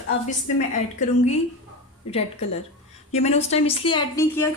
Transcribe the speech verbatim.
अब इसमें मैं ऐड करूँगी रेड कलर। ये मैंने उस टाइम इसलिए ऐड नहीं किया